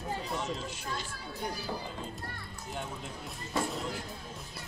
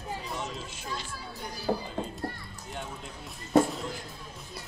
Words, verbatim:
all your shows. I mean, yeah, I would definitely prefer your show.